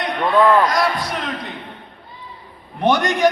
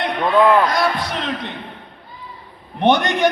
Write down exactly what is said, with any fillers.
Absolutely. Modi